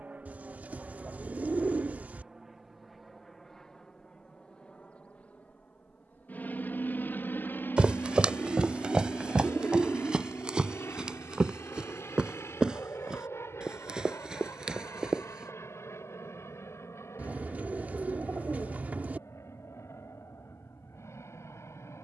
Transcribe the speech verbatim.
(no speech)